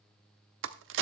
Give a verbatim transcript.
(no speech)